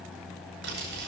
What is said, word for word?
(no speech)